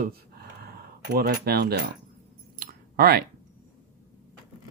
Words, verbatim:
of what I found out. All right.